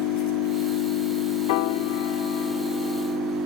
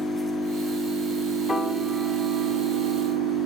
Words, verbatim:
(no speech)